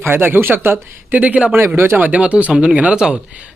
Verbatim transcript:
फायदा घेऊ शकतात ते देखील आपण या व्हिडिओच्या माध्यमातून समजून घेणारच आहोत।